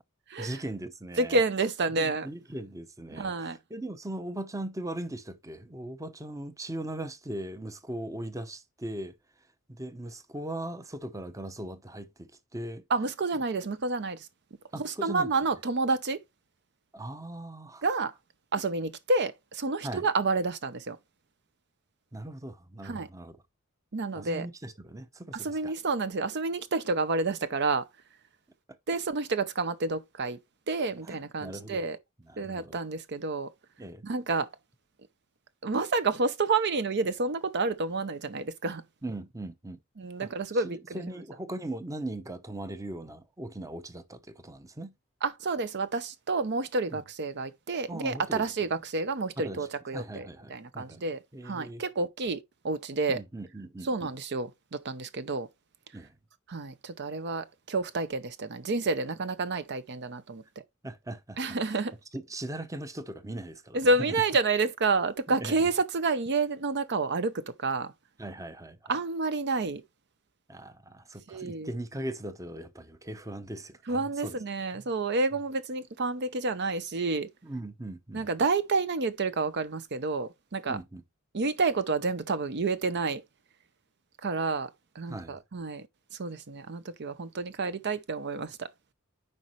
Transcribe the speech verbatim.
事件ですね。事件でしたね。事件ですね。はい。いや、でもそのおばちゃんって悪いんでしたっけ？おばちゃん血を流して息子を追い出して、で、息子は外からガラスを割って入ってきて、あ、息子じゃないです。息子じゃないです。あ、ホストママの友達あが遊びに来て、その人が暴れ出したんですよ。なるほど、なるほど、はい。なるほど。なの遊びにで、来た人がね、そうかそう遊びに、そうなんですよ。遊びに来た人が暴れ出したから、で、その人が捕まってどっか行って、みたいな感じで、やったんですけど、なんか、まさかホストファミリーの家でそんなことあると思わないじゃないですか。うんうんうん。だからすごいびっくりしました。他にも何人か泊まれるような大きなお家だったということなんですね。あ、そうです。私ともう一人学生がいて、で、新しい学生がもう一人到着予定みたいな感じで、はい、結構大きいお家で、そうなんですよ、だったんですけど、はい、ちょっとあれは恐怖体験でしたね。人生でなかなかない体験だなと思って。血だらけの人とか見ないですからね。そう、見ないじゃないですか。とか、警察が家の中を歩くとか、はいはいはい。あんまりない。ああ、そっか。行ってにかげつだとやっぱり余計不安ですよね。不安ですね。そう、英語も別に完璧じゃないし、なんか大体何言ってるか分かりますけど、なんか言いたいことは全部多分言えてないから、なんか、はい、はい、そうですね。あの時は本当に帰りたいって思いました。